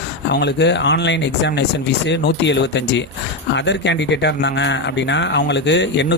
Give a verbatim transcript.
அவங்களுக்கு online examination fees நூற்றி எழுபத்தஞ்சி. அதர் கேண்டிடேட்டாக இருந்தாங்க அப்படின்னா அவங்களுக்கு எண்ணூற்றி